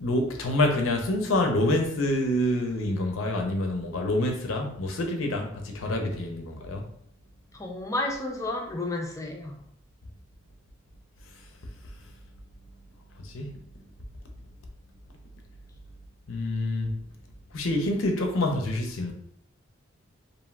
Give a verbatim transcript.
로, 정말 그냥 순수한 로맨스인 건가요? 아니면 뭔가 로맨스랑 뭐 스릴이랑 같이 결합이 되어 있는 건가요? 정말 순수한 로맨스예요. 뭐지? 음, 혹시 힌트 조금만 더 주실 수 있나요?